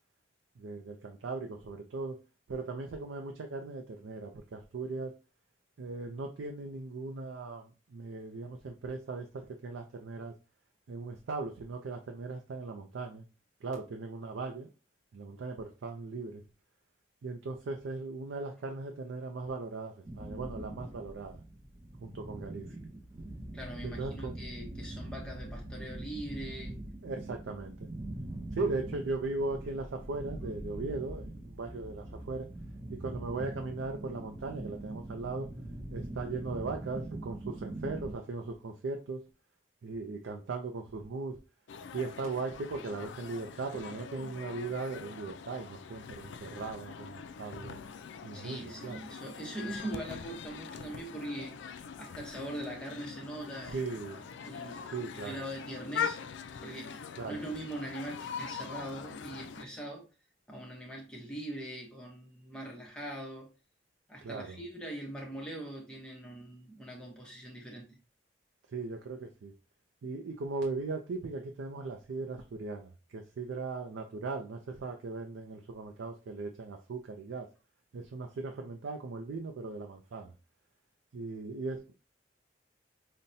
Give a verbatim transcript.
de- del Cantábrico sobre todo, pero también se come mucha carne de ternera, porque Asturias eh, no tiene ninguna, eh, digamos, empresa de estas que tienen las terneras en un establo, sino que las terneras están en la montaña. Claro, tienen una valla en la montaña, pero están libres. Y entonces es una de las carnes de ternera más valoradas de España, bueno, la más valorada, junto con Galicia. Claro, me Y entonces, imagino pues, que, que son vacas de pastoreo libre. exactamente. Sí, de hecho yo vivo aquí en las afueras de, de Oviedo, en un barrio de las afueras, y cuando me voy a caminar por la montaña, que la tenemos al lado, está lleno de vacas con sus cencerros, haciendo sus conciertos y, y cantando con sus mus. Y está guay, sí, porque la ves en libertad, porque no tienen una vida en libertad, y no siempre encerrada en un estado Sí, injusto, sí, claro. eso, eso, eso igual aporta mucho también porque hasta el sabor de la carne se nota, Sí, sí, un claro, grado de tiernez, porque no es lo claro. mismo un animal que esté encerrado y estresado a un animal que es libre, con más relajado. Hasta la Claro, fibra y el marmoleo tienen un- una composición diferente. sí, yo creo que sí. Y, y como bebida típica aquí tenemos la sidra asturiana, que es sidra natural, no es esa que venden en el supermercado que le echan azúcar y gas. Es una sidra fermentada como el vino, pero de la manzana. Y, y es,